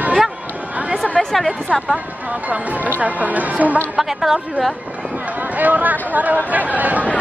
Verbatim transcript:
Yang ini spesial ya di Sapa. Oh, banget spesial banget. Sumpah pakai telur juga. Eh ora, telur oke.